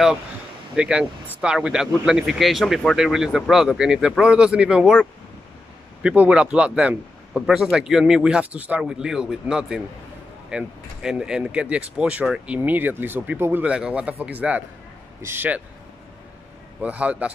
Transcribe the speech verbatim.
they can start with a good planification before they release the product. And if the product doesn't even work, people would applaud them. But persons like you and me, we have to start with little, with nothing, and and and get the exposure immediately. So people will be like, oh, what the fuck is that? It's shit. Well, how that's